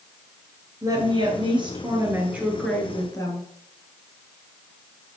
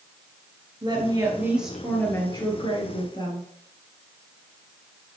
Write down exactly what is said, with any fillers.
Let me at least ornament your grave with them.